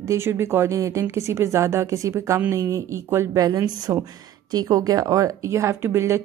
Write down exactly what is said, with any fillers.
They should be coordinated, किसी पे ज़्यादा किसी पे कम नहीं है, इक्वल बैलेंस हो, ठीक हो गया। और you have to build a